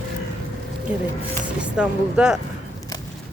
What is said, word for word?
Evet, İstanbul'da